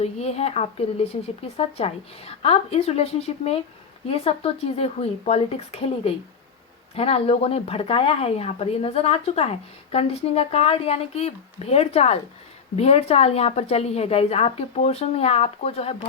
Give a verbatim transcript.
तो ये है आपके रिलेशनशिप की सच्चाई। अब इस रिलेशनशिप में ये सब तो चीज़ें हुई, पॉलिटिक्स खेली गई है ना, लोगों ने भड़काया है, यहाँ पर ये नज़र आ चुका है। कंडीशनिंग का कार्ड यानी कि भेड़ चाल भेड़ चाल यहाँ पर चली है गाइज। आपके पोर्शन या आपको जो है